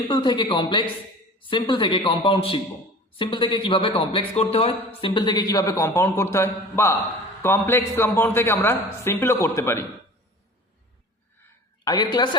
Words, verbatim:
Simple থেকে complex, simple থেকে compound শিখবো। সিম্পল থেকে কিভাবে কমপ্লেক্স করতে হয়, সিম্পল থেকে কিভাবে কম্পাউন্ড করতে হয়, বা কমপ্লেক্স কম্পাউন্ড থেকে আমরা সিম্পলও করতে পারি। আগের ক্লাসে